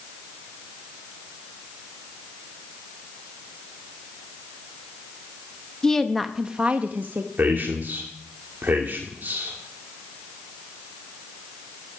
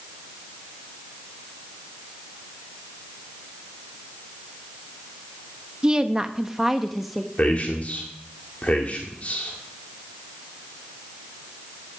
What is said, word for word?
He had not confided his sick Patience, patience.